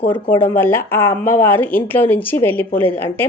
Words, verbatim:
కోరుకోవడం వల్ల ఆ అమ్మవారు ఇంట్లో నుంచి వెళ్ళిపోలేదు. అంటే